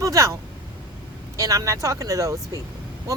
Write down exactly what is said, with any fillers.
People don't. And I'm not talking to those people. Well,